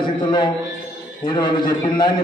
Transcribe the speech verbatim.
పరిస్థితుల్లో ఏదో వాళ్ళు చెప్పిన దాన్ని